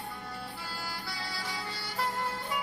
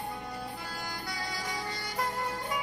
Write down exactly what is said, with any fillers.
(no speech)